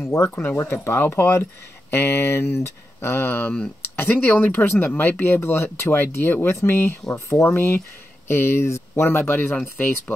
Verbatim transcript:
work when I worked at Biopod, and um, I think the only person that might be able to idea it with me, or for me, is one of my buddies on Facebook.